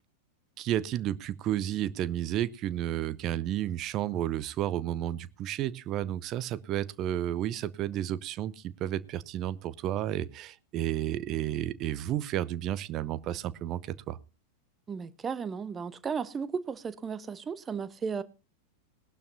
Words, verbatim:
Qu'y a-t-il de plus cosy et tamisé qu'une, heu, qu'un lit, une chambre le soir au moment du coucher, tu vois? Donc ça, ça peut être, heu, oui, ça peut être des options qui peuvent être pertinentes pour toi et et et et vous faire du bien finalement, pas simplement qu'à toi. Bah, carrément. Bah, en tout cas, merci beaucoup pour cette conversation. Ça m'a fait, heu